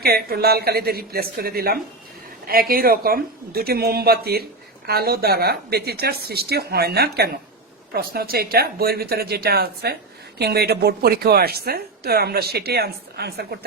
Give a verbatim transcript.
একটু লাল কালিতে রিপ্লেস করে দিলাম। একই রকম দুটি মোমবাতির আলো দ্বারা ব্যতিচার সৃষ্টি হয় না কেন? প্রশ্ন হচ্ছে এটা, বইয়ের ভিতরে যেটা আছে কিংবা এটা বোর্ড পরীক্ষাও আসছে, তো আমরা সেটাই আনসার করতে